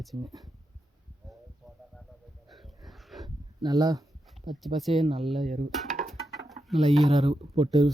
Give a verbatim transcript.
நல்லா பச்சை பசேன்னு நல்ல எருவு, நல்லா ஈர எருவு போட்டு